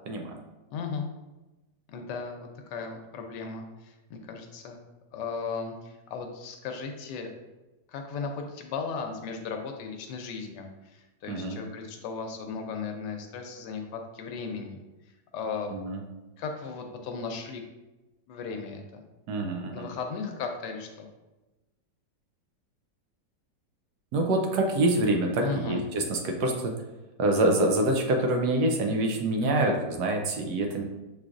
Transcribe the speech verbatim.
Понимаю. Мгм. Да, вот такая вот проблема, мне кажется. Ам, а вот скажите, как вы находите баланс между работой и личной жизнью? То есть вы Мгм. говорите, что у вас вот много, наверное, стресса из-за нехватки времени. А, Мгм. как вы вот потом нашли время это? Мгм. На Мгм. выходных как-то или что? Ну вот как есть время, так и Мгм. есть, честно сказать. Просто, э, за за задачи, которые у меня есть, они вечно меняются, знаете, и это